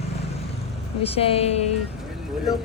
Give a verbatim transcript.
विषय